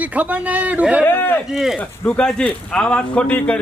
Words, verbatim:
ખબર નહીં ડુકાજી ડુકાજી આ વાત ખોટી કરી